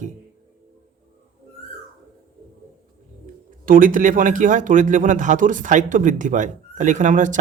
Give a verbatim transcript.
তড়িৎ লেপনে কি হয়? তড়িৎ লেপনে ধাতুর স্থায়িত্ব বৃদ্ধি পায়। তাহলে এখানে আমরা